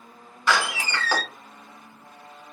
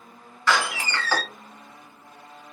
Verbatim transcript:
(no speech)